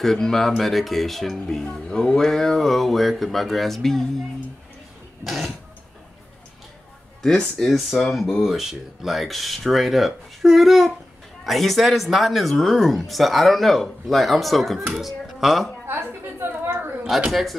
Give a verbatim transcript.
could my medication be? Oh, where, oh, where could my grass be? This is some bullshit. Like, straight up. Straight up. He said it's not in his room. So, I don't know. Like, I'm so confused. Huh? Ask if it's in our room. I texted.